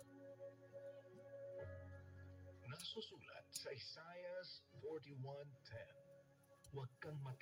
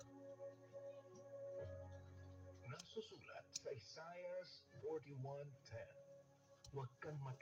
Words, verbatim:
Nasusulat sa Isaiah forty-one ten, huwag kang